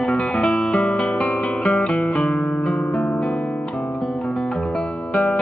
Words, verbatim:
(no speech)